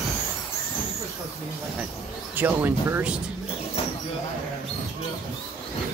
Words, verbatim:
Joe in first.